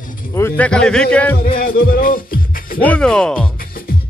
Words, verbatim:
Usted califique. Uno.